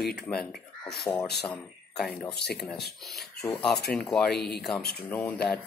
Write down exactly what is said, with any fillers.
treatment for some kind of sickness. So after inquiry, he comes to know that